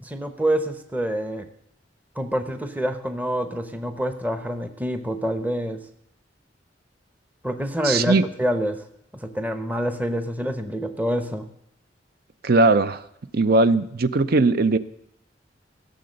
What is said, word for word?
si no puedes este, compartir tus ideas con otros, si no puedes trabajar en equipo, tal vez. Porque esas son habilidades Sí, sociales. O sea, tener malas habilidades sociales implica todo eso. claro. Igual yo creo que el, el de